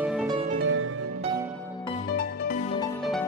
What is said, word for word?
(no speech)